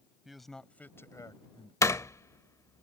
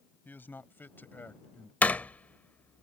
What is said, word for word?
He is not fit to act in